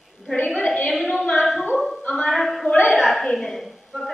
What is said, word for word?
ઘણીવાર એમનું માથું અમારા ખોળે રાખીને